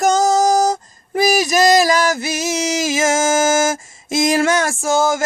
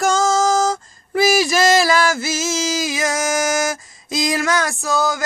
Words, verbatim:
quand lui j'ai la vie, il m'a sauvé.